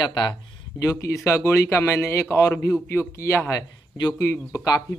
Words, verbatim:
जाता है, जो कि इसका गोली का मैंने एक और भी उपयोग किया है जो कि काफ़ी